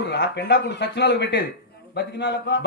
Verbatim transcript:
పెండాకుడు సచ్చినాలకు పెట్టేది బతికినాలకు